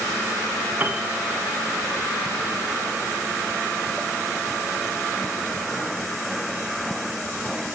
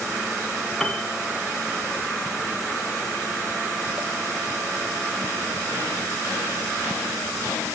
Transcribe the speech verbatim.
(no speech)